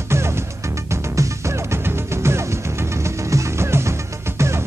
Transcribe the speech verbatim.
(no speech)